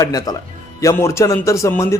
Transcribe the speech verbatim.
काढण्यात आला। या मोर्चानंतर संबंधित